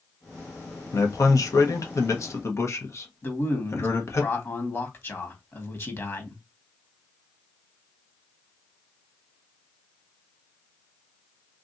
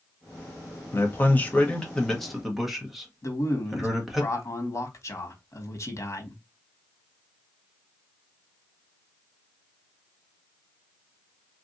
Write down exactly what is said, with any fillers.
And I plunged right into the midst of the bushes. The wound and heard a pet- brought on Lockjaw, of which he died.